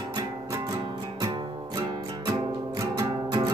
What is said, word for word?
(no speech)